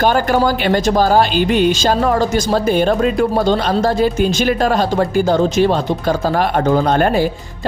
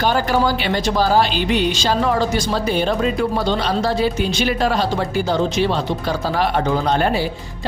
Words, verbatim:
car क्रमांक M H बारा E B शहाण्णव अडतीस मध्ये रबरी ट्यूबमधून अंदाजे तीनशे लिटर हातभट्टी दारूची वाहतूक करताना आढळून आल्याने